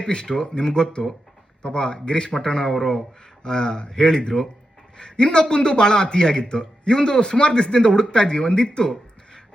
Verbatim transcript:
ಇಷ್ಟು ನಿಮ್ಗೆ ಗೊತ್ತು, ಪಾಪ ಗಿರೀಶ್ ಮಟ್ಟಣ್ಣ ಅವರು ಹೇಳಿದರು. ಇನ್ನೊಬ್ಬಂದು ಭಾಳ ಅತಿಯಾಗಿತ್ತು. ಇವೊಂದು ಸುಮಾರು ದಿವಸದಿಂದ ಹುಡುಕ್ತಾ ಇದ್ವಿ, ಒಂದಿತ್ತು